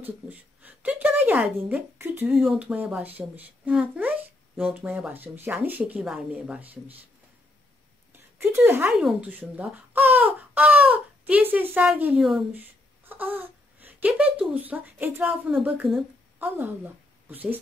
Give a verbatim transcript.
tutmuş. Dükkana geldiğinde kütüğü yontmaya başlamış. Ne yapmış? Yontmaya başlamış. Yani şekil vermeye başlamış. Kütüğü her yontuşunda aa aa diye sesler geliyormuş. Aa, Gepetto Usta etrafına bakınıp Allah Allah bu ses